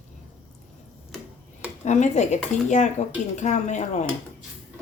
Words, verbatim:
ถ้าไม่ใส่กะทิย่าก็กินข้าวไม่อร่อย